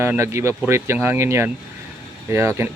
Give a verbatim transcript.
nag-evaporate yung hangin yan. Kaya